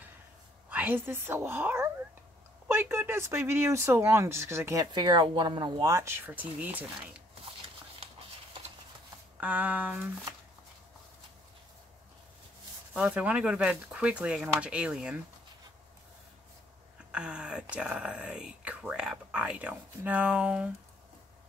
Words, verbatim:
Why is this so hard? Oh my goodness, my video is so long just because I can't figure out what I'm going to watch for T V tonight. Um, well, if I want to go to bed quickly, I can watch Alien. Uh, die, crap, I don't know.